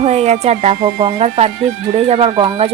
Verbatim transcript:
হয়ে গেছে। আর দেখো গঙ্গার পাড় দিয়ে ঘুরে যাবার গঙ্গা